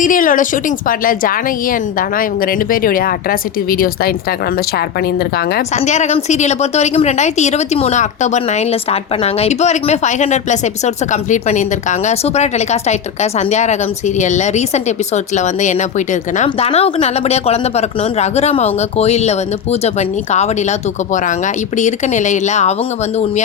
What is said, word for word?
சீரியலோட shooting ஸ்பாட்டில் Janaki and தானா இவங்க ரெண்டு பேருடைய அட்ராசிட்டி வீடியோஸ் தான் இன்ஸ்டாகிராமில் ஷேர் பண்ணியிருந்திருக்காங்க. சந்தியாரகம் சீரியலை பொறுத்த வரைக்கும் ரெண்டாயிரத்தி இருபத்தி மூணு அக்டோபர் நைனில் ஸ்டார்ட் பண்ணாங்க. இப்போ வரைக்குமே ஃபைவ் ஹண்ட்ரட் ப்ளஸ் எபிசோட்ஸை கம்ப்ளீட் பண்ணியிருந்திருக்காங்க. சூப்பராக டெலிகாஸ்ட் ஆகிட்டு இருக்க சந்தியாரகம் சீரியலில் ரீசெண்ட் எபிசோட்ஸில் வந்து என்ன போயிட்டு இருக்குன்னா, தானாவுக்கு நல்லபடியாக குழந்தை பிறக்கணும்னு ரகுராம் அவங்க கோயிலில் வந்து பூஜை பண்ணி காவடிலாம் தூக்க போகிறாங்க. இப்படி இருக்க நிலையில் அவங்க வந்து உண்மையாக